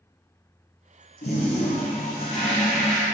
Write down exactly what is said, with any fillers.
(no speech)